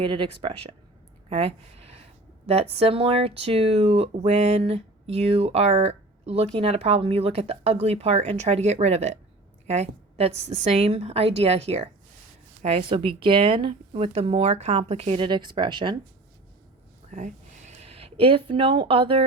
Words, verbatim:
expression, okay? That's similar to when you are looking at a problem, you look at the ugly part and try to get rid of it, okay? That's the same idea here, okay? So begin with the more complicated expression, okay? If no other